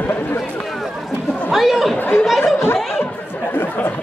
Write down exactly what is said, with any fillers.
Are you, are you guys okay?